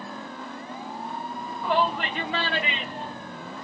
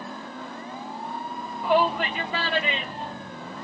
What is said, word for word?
All the humanities